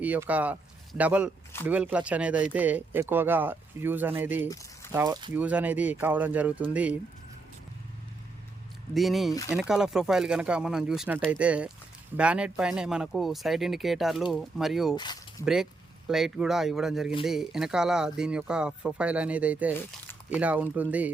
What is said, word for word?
ఈ యొక్క double dual clutch అనేది అయితే ఎక్కువగా యూజ్ అనేది రావ యూజ్ అనేది కావడం జరుగుతుంది. దీని వెనకాల ప్రొఫైల్ కనుక మనం చూసినట్టయితే బ్యానెట్ పైనే మనకు సైడ్ ఇండికేటర్లు మరియు బ్రేక్ లైట్ కూడా ఇవ్వడం జరిగింది. వెనకాల దీని యొక్క ప్రొఫైల్ అనేది అయితే ఇలా ఉంటుంది.